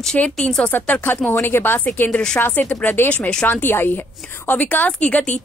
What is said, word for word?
छह तीन सौ सत्तर खत्म होने के बाद से केंद्र शासित प्रदेश में शांति आई है और विकास की गति